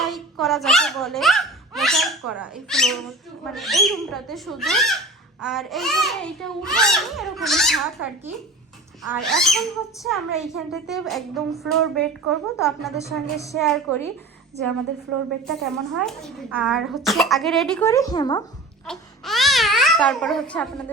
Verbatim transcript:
Mosaic করা যাকে বলে, মোজাইক করা এই ফ্লোর মানে এই রুমটাতে শুধু। আর এই জন্য এইটা উঠায়নি, এরকমই থাক আর কি। আর এখন হচ্ছে আমরা এইখানটাতে একদম ফ্লোর বেড করব, তো আপনাদের সঙ্গে শেয়ার করি যে আমাদের ফ্লোর বেডটা কেমন হয়। আর হচ্ছে আগে রেডি করি হেমা, তারপরে হচ্ছে আপনাদের